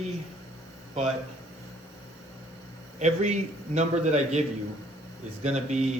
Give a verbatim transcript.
but every number that I give you is going to be